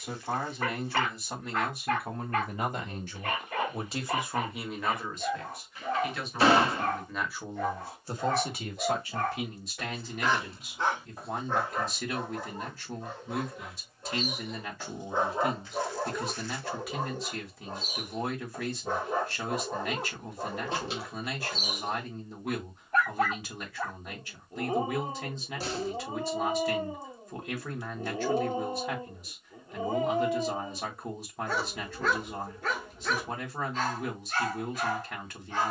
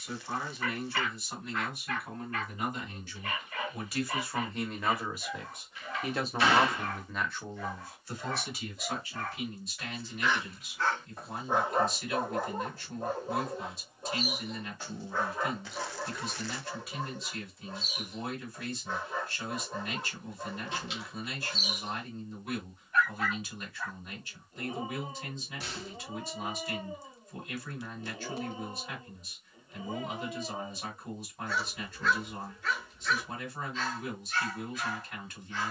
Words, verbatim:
So far as an angel has something else in common with another angel, or differs from him in other respects, he does not love him with natural love. The falsity of such an opinion stands in evidence, if one but consider with the natural movement tends in the natural order of things, because the natural tendency of things, devoid of reason, shows the nature of the natural inclination residing in the will of an intellectual nature. The will tends naturally to its last end, for every man naturally wills happiness, and all other desires are caused by this natural desire, since whatever a man wills, he wills on account of the end.